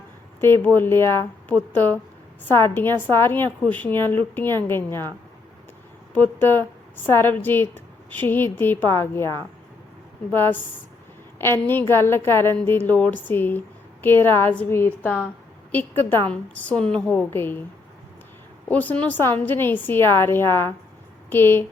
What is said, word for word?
ਤੇ ਬੋਲਿਆ, ਪੁੱਤ ਸਾਡੀਆਂ ਸਾਰੀਆਂ ਖੁਸ਼ੀਆਂ ਲੁੱਟੀਆਂ ਗਈਆਂ। ਪੁੱਤ ਸਰਬਜੀਤ ਸ਼ਹੀਦੀ ਪਾ ਗਿਆ। ਬਸ ਐਨੀ ਗੱਲ ਕਰਨ ਦੀ ਲੋੜ ਸੀ ਕਿ ਰਾਜਵੀਰ ਤਾਂ ਇੱਕਦਮ ਸੁੰਨ ਹੋ ਗਈ। ਉਸ ਨੂੰ ਸਮਝ ਨਹੀਂ ਸੀ ਆ ਰਿਹਾ ਕਿ